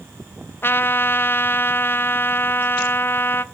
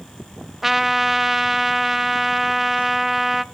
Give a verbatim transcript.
(no speech)